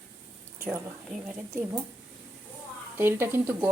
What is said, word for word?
চলো এবারে দেব। তেলটা কিন্তু